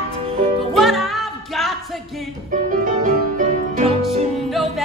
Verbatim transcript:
But what I've got to give, don't you know that?